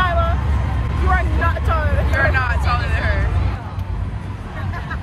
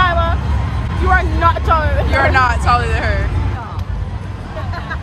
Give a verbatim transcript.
You are not taller than her. You're not taller than her.